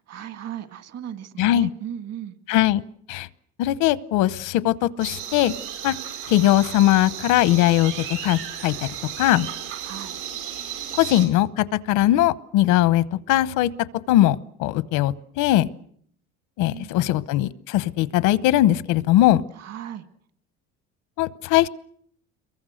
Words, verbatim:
はいはい。あ、そうなんですはい。ね。うんうん。はい。それで、こう仕事として、ま、企業様から依頼を受けてか書いたりとかはい。個人の方からの似顔絵とか、そういったことも、こう請け負って、え、お仕事にさせていただいてるんですけれどもはい。ほんさい